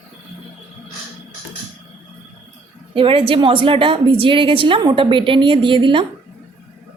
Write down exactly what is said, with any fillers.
এবারে যে মশলাটা ভিজিয়ে রেখেছিলাম ওটা বেটে নিয়ে দিয়ে দিলাম।